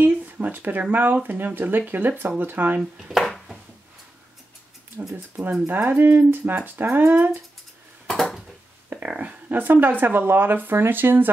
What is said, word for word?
teeth, much better mouth, and you don't have to lick your lips all the time. I'll just blend that in to match that. There. Now some dogs have a lot of furnishings.